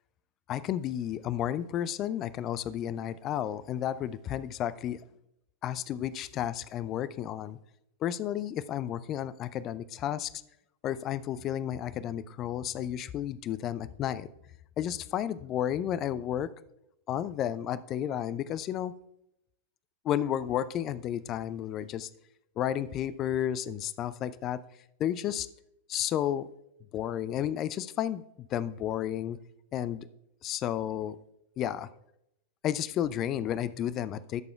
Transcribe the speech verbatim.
I can be a morning person, I can also be a night owl, and that would depend exactly as to which task I'm working on. Personally, if I'm working on academic tasks or if I'm fulfilling my academic roles, I usually do them at night. I just find it boring when I work on them at daytime because, you know, when we're working at daytime, when we're just writing papers and stuff like that, they're just so boring. I mean, I just find them boring. And so, yeah, I just feel drained when I do them at day